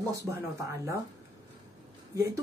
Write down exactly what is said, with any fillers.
Allah Subhanahu Wa Taala, yaitu